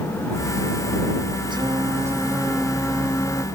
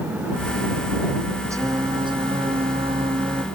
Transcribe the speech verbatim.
(no speech)